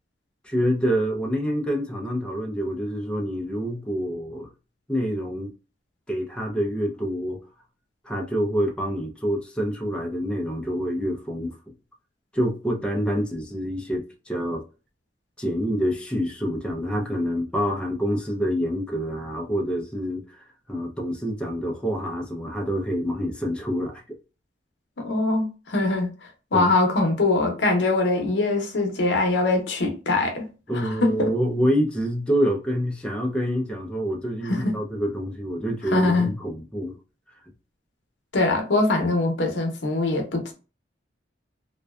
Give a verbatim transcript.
觉得我那天跟厂商讨论，结果就是说，你如果内容给他的越多，他就会帮你做生出来的内容就会越丰富，就不单单只是一些比较简易的叙述这样子，它可能包含公司的严格啊，或者是呃董事长的话啊什么，他都可以帮你生出来的。哦，呵呵，哇，对，好恐怖哦！感觉我的一页式接案要被取代了。我我我一直都有跟想要跟你讲说，我最近遇到这个东西，我就觉得有点恐怖。对啦，不过反正我本身服务也不